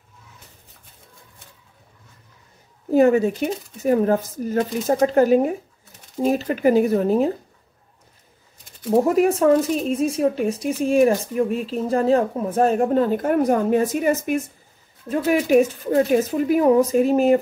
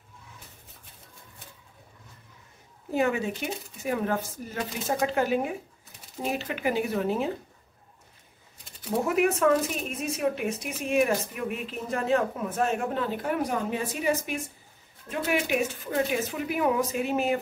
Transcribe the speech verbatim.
यहाँ पे देखिए इसे हम रफ रफली सा कट कर लेंगे, नीट कट करने की जरूरत नहीं है। बहुत ही आसान सी, इजी सी और टेस्टी सी ये रेसिपी होगी। यकीन जानिए आपको मज़ा आएगा बनाने का। रमज़ान में ऐसी रेसिपीज़ जो कि टेस्ट टेस्टफुल भी हों, सेहरी में